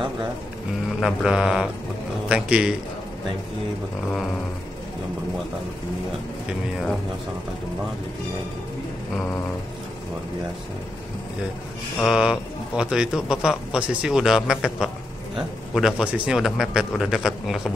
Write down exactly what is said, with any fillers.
Nabrak. Hmm, nabrak betul. Tangki. Tangki betul. Hmm. Yang bermuatan kimia. Kimia. Oh, yang sangat tajam banget kimia itu. Hmm. Luar biasa. Ya. Uh, waktu itu Bapak posisi udah mepet, Pak? Hah? Udah posisinya udah mepet, udah dekat nggak ke